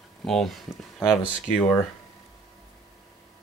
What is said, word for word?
Well, I have a skewer.